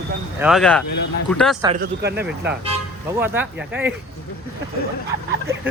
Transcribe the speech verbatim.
बघा कुठं साडीचं दुकान नाही भेटला बघू आता या काय